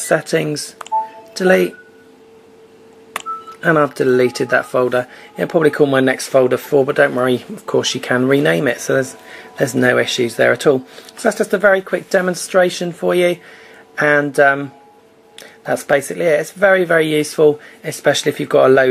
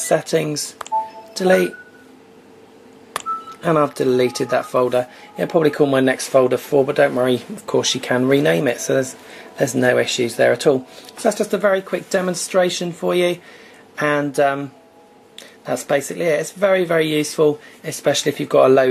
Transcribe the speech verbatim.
settings, delete, and I've deleted that folder. It'll probably call my next folder four, but don't worry, of course you can rename it, so there's, there's no issues there at all. So that's just a very quick demonstration for you, and um, that's basically it. It's very, very useful, especially if you've got a load